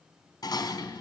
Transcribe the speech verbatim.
(no speech)